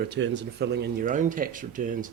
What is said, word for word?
returns and filling in your own tax returns